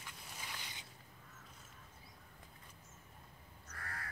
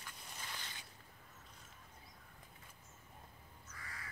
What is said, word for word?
(no speech)